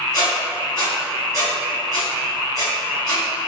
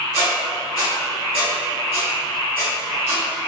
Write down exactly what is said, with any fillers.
(no speech)